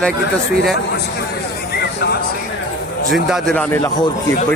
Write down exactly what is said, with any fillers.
की तस्वीर है जिंदा दिलाने लाहौर की।